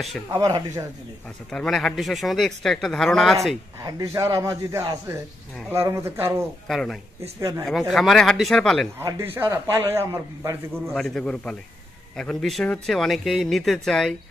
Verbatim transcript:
আসেন আবার হাড্ডি সার দিলে। আচ্ছা, তার মানে হাড্ডি সার সম্বন্ধে এক্সট্রা একটা ধারণা আছেই। হাড্ডি সার আমার যেটা আছে আল্লাহর মতে কারো কারো নাই, স্পেয়ার নাই। এবং খামারে হাড্ডি সার পালেন? হাড্ডি সার পালে, আমার বাড়িতে গরু বাড়িতে গরু পালে। এখন বিষয় হচ্ছে অনেকেই নিতে চায়